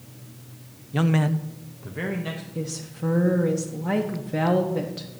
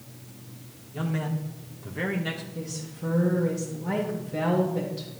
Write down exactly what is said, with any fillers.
Young man, the very next... His fur is like velvet.